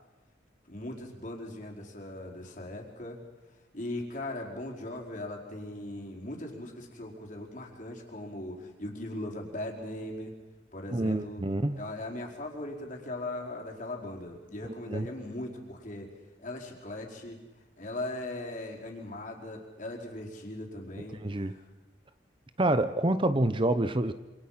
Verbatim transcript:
Muitas bandas vieram dessa, dessa época. E, cara, Bon Jovi, ela tem muitas músicas que eu considero muito marcantes, como You Give Love a Bad Name, por exemplo. Uhum. Ela é a minha favorita daquela, daquela banda. E eu recomendaria muito, porque ela é chiclete, ela é animada, ela é divertida também. Entendi. Cara, quanto a Bon Jovi, deixa eu-